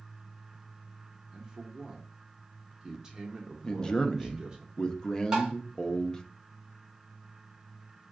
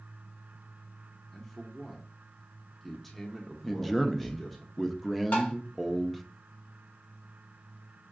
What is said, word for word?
And for what? The attainment of in Germany, with grand old